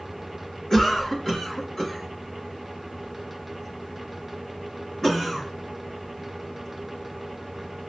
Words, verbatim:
(no speech)